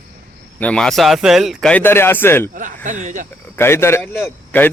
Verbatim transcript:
नाही मासा असेल काहीतरी असेल काहीतरी काही